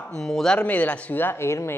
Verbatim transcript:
mudarme de la ciudad e irme